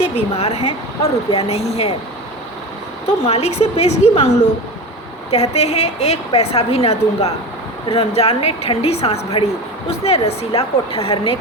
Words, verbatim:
बीमार हैं और रुपया नहीं है तो मालिक से पेशगी मांग लो। कहते हैं एक पैसा भी ना दूंगा। रमज़ान ने ठंडी सांस भरी। उसने रसीला को ठहरने